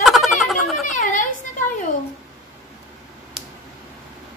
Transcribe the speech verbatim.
Ano na yan? Alis na tayo.